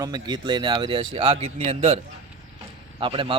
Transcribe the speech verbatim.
અમે ગીત લઈને આવી રહ્યા છીએ। આ ગીતની અંદર આપણે